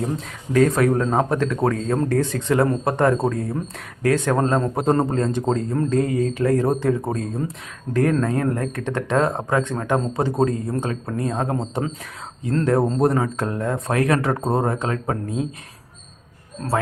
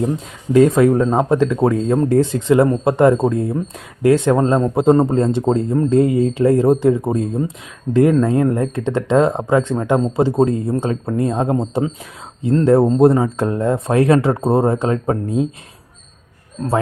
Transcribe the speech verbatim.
டே ஃபைவ்ல நாற்பத்தெட்டு கோடியையும், டே சிக்ஸில் முப்பத்தாறு கோடியையும், டே செவனில் முப்பத்தொன்று புள்ளி அஞ்சு கோடியையும், டே எயிட்டில் இருபத்தேழு கோடியையும், டே நைனில் கிட்டத்தட்ட அப்ராக்சிமேட்டாக முப்பது கோடியையும் கலெக்ட் பண்ணி ஆக மொத்தம் இந்த ஒம்பது நாட்களில் ஃபைவ் ஹண்ட்ரட் க்ரோரை கலெக்ட் பண்ணி